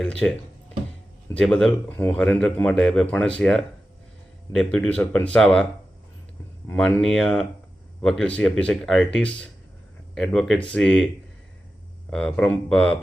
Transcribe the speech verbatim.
છે, જે બદલ હું હરેન્દ્રકુમાર ડેબે ફણસિયા, ડેપ્યુટી સરપંચ સાવા, માનનીય વકીલ શ્રી અભિષેક આર્ટિસ્ટ, એડવોકેટ શ્રી